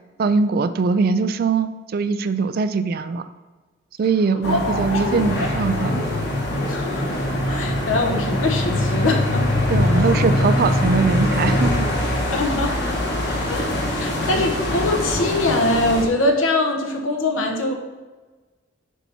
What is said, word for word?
到英国读了个研究生，就一直留在这边了，所以我比较理解你的状况。原来我是一个时期的，对，我们都是逃跑型的人才。但是工作七年哎，我觉得这样就是工作蛮就